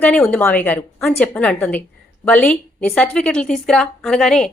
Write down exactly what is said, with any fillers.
గానే ఉంది మావయ్య గారు అని చెప్పని అంటుంది. వల్లి నీ సర్టిఫికెట్లు తీసుకురా అనగానే